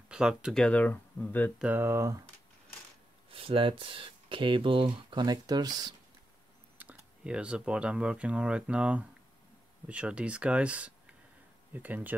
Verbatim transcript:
plugged together with uh, flat cable connectors. Here's the board I'm working on right now, which are these guys. You can just